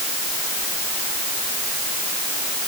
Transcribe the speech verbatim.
(no speech)